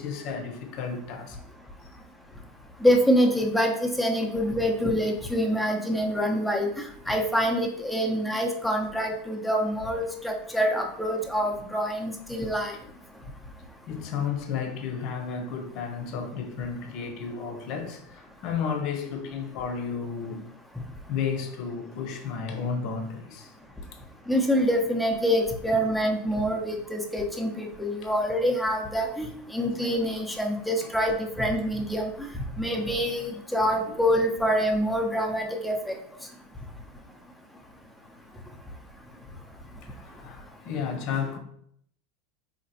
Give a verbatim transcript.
is a difficult task. Definitely, but it's an, a good way to let you imagine and run wild. I find it a nice contrast to the more structured approach of drawing still life. It sounds like you have a good balance of different creative outlets. I'm always looking for you ways to push my own boundaries. You should definitely experiment more with the sketching people. You already have the inclination. Just try different medium. Maybe charcoal for a more dramatic effect. Yeah, charcoal